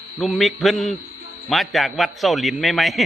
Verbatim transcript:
นุ่มมิกเพิ่นมาจากวัดเส้าหลินไหมไหม